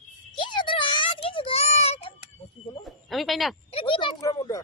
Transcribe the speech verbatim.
আমি পাই না।